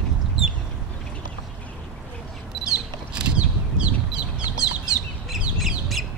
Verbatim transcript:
(no speech)